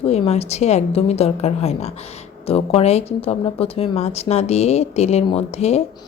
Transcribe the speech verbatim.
তো এই মাছে একদমই দরকার হয় না। তো কড়াইয়ে কিন্তু আমরা প্রথমে মাছ না দিয়ে তেলের মধ্যে